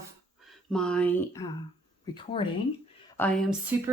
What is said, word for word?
my uh, recording. I am super